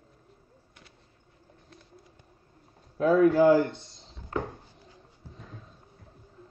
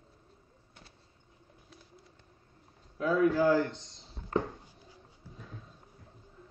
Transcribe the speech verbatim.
Very nice.